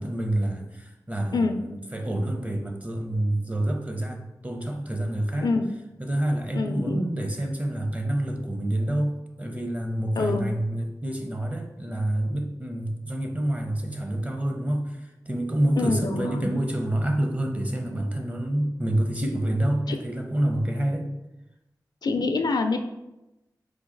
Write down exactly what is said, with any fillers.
mình là làm Ừm. phải ổn hơn về mặt giờ giờ giấc, thời gian, tôn trọng thời gian người khác. Ừm. Cái thứ hai là em cũng Ừm, muốn ừm. để xem xem là cái năng lực của mình đến đâu. Tại vì là một vài Ừ. ngành như như chị nói đấy là nước ừm, doanh nghiệp nước ngoài nó sẽ trả lương cao hơn, đúng không? Thì mình cũng muốn thử Ừm, sức đúng với những rồi. cái môi trường nó áp lực hơn để xem là bản thân nó mình có thể chịu được đến đâu. Em Chị thấy là cũng là một cái hay đấy. chị nghĩ là nên